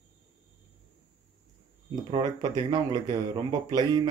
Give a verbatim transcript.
இந்த ப்ராடக்ட் பார்த்தீங்கன்னா உங்களுக்கு ரொம்ப பிளைன்